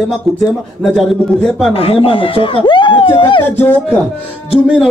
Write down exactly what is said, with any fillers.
Kutema, najaribu kuhepa na hema na choka na cheka kajoka. Jumina